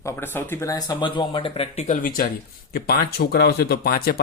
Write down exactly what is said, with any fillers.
તો આપણે સૌથી પહેલા સમજવા માટે પ્રેક્ટિકલ વિચારીએ કે પાંચ છોકરાઓ છે તો પાંચે